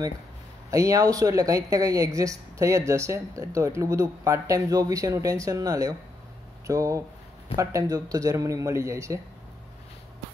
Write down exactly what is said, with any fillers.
અહીંયા આવશો એટલે કંઈક ને કંઈક એડજસ્ટ થઈ જ જશે. તો એટલું બધું પાર્ટ ટાઈમ જોબ વિશેનું ટેન્શન ના લેવો. જો પાર્ટ ટાઈમ જોબ તો જર્મની મળી જાય છે.